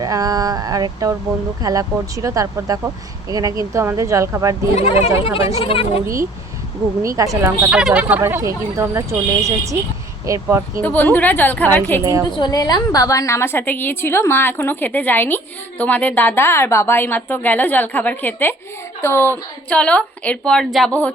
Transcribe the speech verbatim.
আরেকটা ওর বন্ধু খেলা করছিল। তারপর দেখো এখানে কিন্তু আমাদের জলখাবার দিয়ে দিল। জলখাবারে ছিল মুড়ি, ঘুগনি, কাঁচা লঙ্কাটা জলখাবার খেয়ে কিন্তু আমরা চলে এসেছি। এরপর কিন্তু বন্ধুরা জলখাবার খেয়ে কিন্তু চলে এলাম। বাবা আমার সাথে গিয়েছিল, মা এখনো খেতে যায়নি। তোমাদের দাদা আর বাবা এইমাত্র গেল জলখাবার খেতে। তো চলো এরপর যাবো